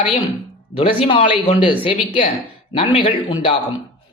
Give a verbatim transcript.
துளசி மாலை கொண்டு சேவிக்க நன்மைகள் உண்டாகும்.